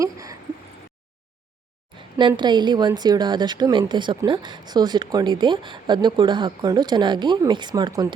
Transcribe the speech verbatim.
ನಂತರ ಇಲ್ಲಿ ಒಂದು ಸೀಡ ಆದಷ್ಟು ಮೆಂತ್ಯ ಸೊಪ್ಪನ್ನ ಸೋಸಿಟ್ಕೊಂಡಿದ್ದೆ, ಅದನ್ನು ಕೂಡ ಹಾಕ್ಕೊಂಡು ಚೆನ್ನಾಗಿ ಮಿಕ್ಸ್ ಮಾಡ್ಕೊತೀನಿ.